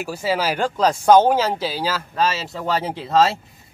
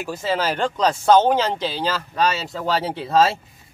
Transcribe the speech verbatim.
Của xe này rất là xấu nha anh chị nha. Đây em sẽ qua cho anh chị thấy.